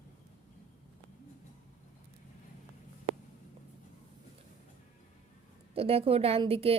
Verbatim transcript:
তো দেখো ডান দিকে